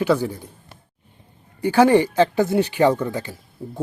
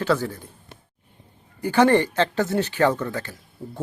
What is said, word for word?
সেটা জেনে নিই। এখানে একটা জিনিস খেয়াল করে দেখেন,